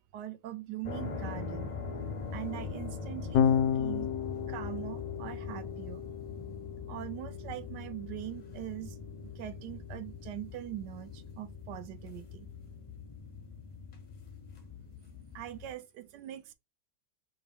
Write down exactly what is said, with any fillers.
or a blooming garden, and I instantly feel calmer or happier, almost like my brain is getting a gentle nudge of positivity. I guess it's a mix